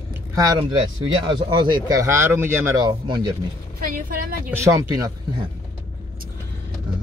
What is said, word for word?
Három dressz, ugye? Az, azért kell három, ugye, mert a, mondjad mi? Fenyőfele megyünk? A sampinak, nem.